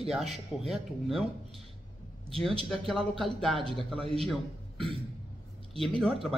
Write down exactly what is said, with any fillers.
ele acha correto ou não diante daquela localidade, daquela região. E é melhor trabalhar